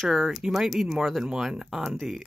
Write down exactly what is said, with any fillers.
Sure, you might need more than one on the